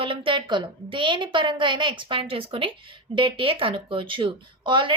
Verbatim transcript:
కాలం third కాలం దేని పరంగా అయినా ఎక్స్పాండ్ చేసుకొని డెట్ ఏ కనుక్కోవచ్చు. ఆల్రెడీ